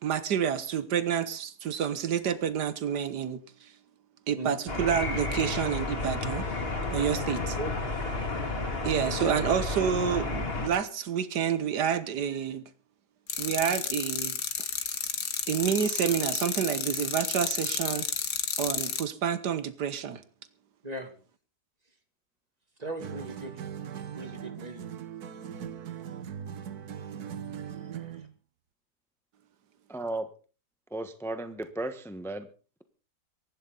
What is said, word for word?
materials to pregnant to some selected pregnant women in a particular location in Ibadan, Oyo State. Yeah. So and also last weekend we had a we had a a mini seminar, something like this, a virtual session on postpartum depression. Yeah. That was really good. Really good, really good. Uh, postpartum depression, that